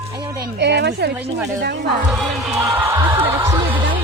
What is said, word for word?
Ayo den. Eh, masih ada di dalam. Masih ada di dalam.